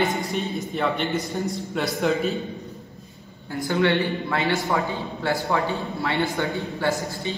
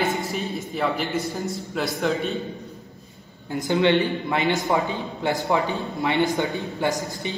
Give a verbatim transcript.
sixty is the object distance plus thirty, and similarly minus forty plus forty minus thirty plus sixty